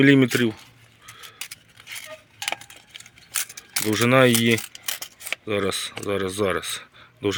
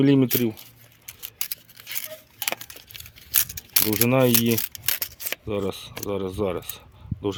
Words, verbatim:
міліметрів. Довжина її зараз, зараз, зараз.